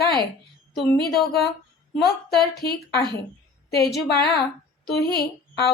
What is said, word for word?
काय तुम्ही दोघं? मग तर ठीक आहे. तेजू बाळा, तूही आव